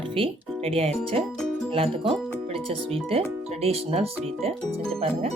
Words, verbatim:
Barfi ready ஆயிடுச்சு. எல்லாத்துக்கும் பிடிச்ச ஸ்வீட்டு, ட்ரெடிஷ்னல் ஸ்வீட்டு செஞ்சு பாருங்கள்.